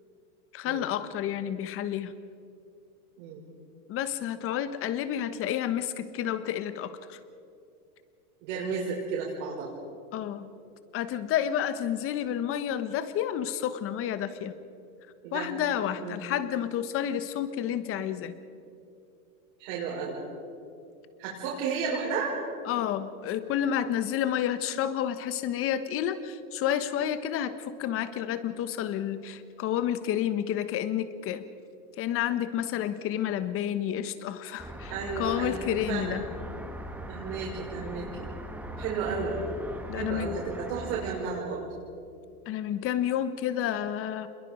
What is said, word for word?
خل اكتر يعني بيحليها. إمم. بس هتقعدي تقلّبي هتلاقيها مسكت كده وتقلت أكتر. جمّست كده في بعضها. آه. هتبدئي بقى تنزلي بالمَيّة الدافية مش سخنة، مَيّة دافية، واحدة، دافية. واحدة، إمم. لحد ما توصلي للسُمك اللي أنتِ عايزاه. حلو أوي. هتفُك هي لوحدها؟ آه. آآ كل ما هتنزّلي مَيّة هتشربها وهتحسّي إن هي تقيلة، شوية، شوية كده هتفُك معاكِ لغاية ما توصل للقوام الكريمي كده كإنِّك كإن عندِك مثلًا كريمة لبّاني، قشطة، ف أيوه، القوام أيوه. الكريمي فاهمة. ده. فاهماكِ، فاهماكِ. حلو أوي. أنا حلو من أوي. هتبقى تحفة جنبها برضه. أنا من كام يوم كده